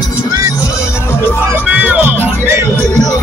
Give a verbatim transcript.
¡Viva! ¡Viva!